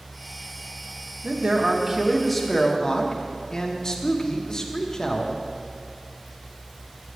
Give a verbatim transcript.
Then there are Killy the sparrowhawk and Spooky the screech owl.